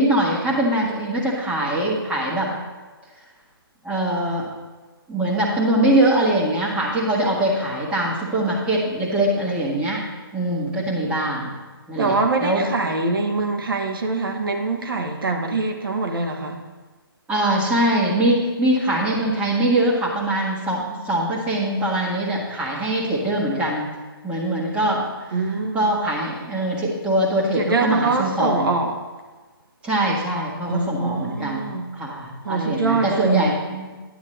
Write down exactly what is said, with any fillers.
นิดหน่อยถ้าเป็นแบรนด์ตัวเองก็จะขายขายแบบเอ่อเหมือนแบบจำนวนไม่เยอะอะไรอย่างเงี้ยค่ะที่เขาจะเอาไปขายตามซูเปอร์มาร์เก็ตเล็กๆอะไรอย่างเงี้ยอืมก็จะมีบ้างแต่ว่าไม่ได้ขายในเมืองไทยใช่ไหมคะเน้นขายต่างประเทศทั้งหมดเลยเหรอคะอ่าใช่มีมีขายในเมืองไทยไม่เยอะค่ะประมาณสองสองเปอร์เซ็นต์ประมาณนี้เนี่ยขายให้เทรดเดอร์เหมือนกันเหมือนเหมือนก็ก็ขายเออตัวตัวเทรดเดอร์ก็มาหาซื้อของใช่ใช่เขาก็ส่งออกเหมือนกันค่ะแต่ส่วนใหญ่